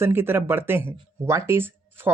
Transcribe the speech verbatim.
परिवर्तन की तरफ बढ़ते हैं, व्हाट इज